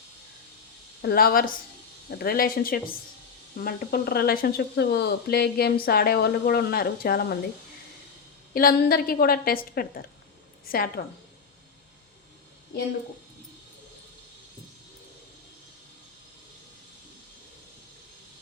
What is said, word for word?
Lovers, relationships, multiple relationships play games ఆడేవాళ్ళు కూడా ఉన్నారు చాలామంది. వీళ్ళందరికీ కూడా టెస్ట్ పెడతారు సాటర్న్. ఎందుకు?